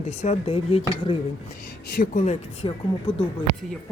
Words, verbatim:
п'ятдесят дев'ять гривень. Ще колекція, кому подобається, є